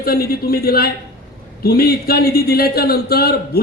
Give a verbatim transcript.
निधी तुम्ही दिलाय, तुम्ही इतका निधी दिल्याच्या नंतर